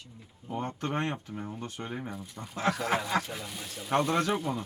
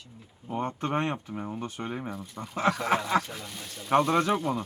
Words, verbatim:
Şimdi bunu... O hattı ben yaptım yani, onu da söyleyeyim yani usta. Maşallah maşallah maşallah. Kaldıracak mı onu?